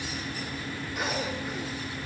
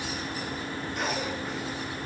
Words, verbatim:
(no speech)